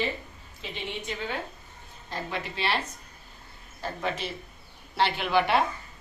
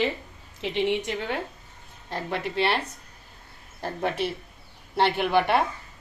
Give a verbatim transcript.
কেটে নিয়েছি এভাবে। এক বাটি পেঁয়াজ, এক বাটি নারকেল বাটা,